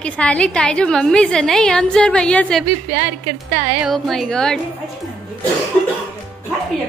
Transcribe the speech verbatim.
कि साली ताइजू मम्मी से नहीं हमसे और भैया से भी प्यार करता है। Oh my God.